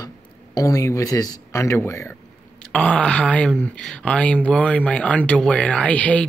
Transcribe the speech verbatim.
only with his underwear. Ah, I am, I am wearing my underwear, and I hate